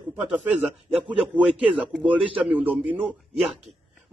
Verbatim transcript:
kupata fedha ya kuja kuwekeza kuboresha miundombinu yake.